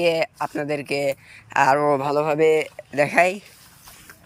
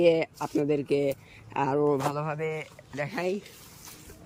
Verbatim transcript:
আপনাদেরকে আরও ভালোভাবে দেখাই।